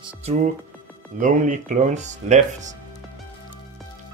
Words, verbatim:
two lonely clones left.